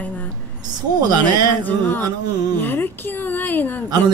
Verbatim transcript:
いなそうだね、うん、あの、うん、やる気のないなんて